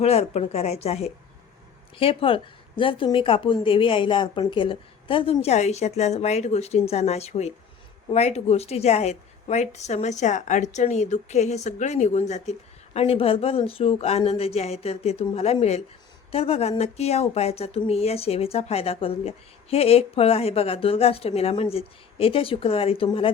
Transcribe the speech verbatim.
फळ अर्पण करायचं आहे. हे फळ जर तुम्ही कापून देवी आईला अर्पण केलं तर तुमच्या आयुष्यातल्या वाईट गोष्टींचा नाश होईल. वाईट गोष्टी ज्या आहेत, वाईट समस्या, अडचणी, दुःखे हे सगळे निघून जातील आणि भरभरून सुख, आनंद जे आहे तर ते तुम्हाला मिळेल. तर बघा, नक्की या उपायाचा तुम्ही या सेवेचा फायदा करून घ्या. हे एक फळ आहे बघा, दुर्गाष्टमीला म्हणजेच येत्या शुक्रवारी तुम्हाला